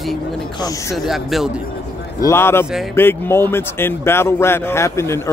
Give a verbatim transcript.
when it comes to that building. A lot of big moments in battle rap happened in